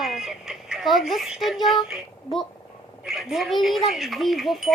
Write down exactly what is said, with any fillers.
Kung gusto nyo, bu bumili ng Vivo